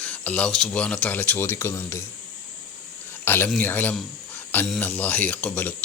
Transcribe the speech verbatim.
അല്ലാഹു സുബ്ഹാനഹു വ തആല ചോദിക്കുന്നുണ്ട്, അലം യഅലം അന്നല്ലാഹ യഖ്ബലു